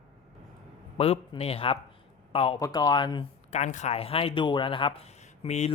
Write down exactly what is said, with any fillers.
ปุ๊บนี่ครับต่ออุปกรณ์การขายให้ดูแล้วนะครับมี